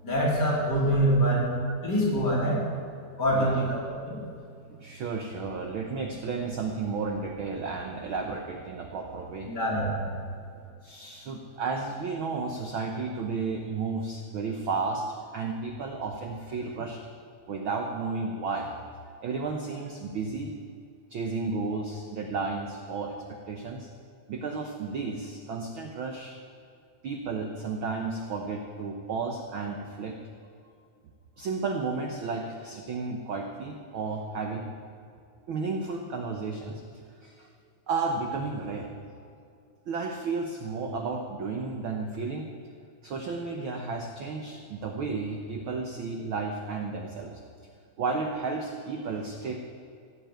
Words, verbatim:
That's a good uh, one. Please go ahead. What do you think about it? Sure, sure. Let me explain something more in detail and elaborate it in a proper way. Done. Done. So, as we know, society today moves very fast and people often feel rushed without knowing why. Everyone seems busy chasing goals, deadlines, or expectations. Because of this constant rush, people sometimes forget to pause and reflect. Simple moments like sitting quietly or having meaningful conversations are becoming rare. Life feels more about doing than feeling. Social media has changed the way people see life and themselves. While it helps people stay